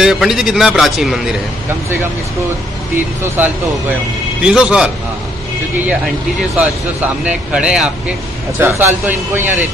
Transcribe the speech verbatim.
पंडित जी कितना प्राचीन मंदिर है? कम से कम इसको तीन सौ साल तो हो गए होंगे। तीन सौ साल? हाँ, क्योंकि ये आंटी जी जो सामने खड़े हैं आपके, अच्छा, सौ साल तो इनको यहाँ रहते